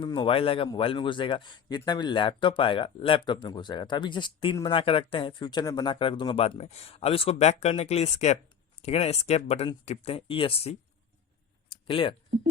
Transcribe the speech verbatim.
Mobile आएगा mobile में घुसेगा, जितना भी लैपटॉप आएगा लैपटॉप में घुसेगा। तो अभी जस्ट तीन बना कर रखते हैं, फ्यूचर में बना कर रख दूंगा बाद में। अब इसको बैक करने के लिए एस्केप, ठीक है ना, एस्केप बटन टिपते हैं, ई एस सी, क्लियर।